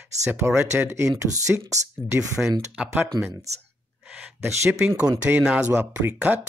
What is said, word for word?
separated into six different apartments. The shipping containers were pre-cut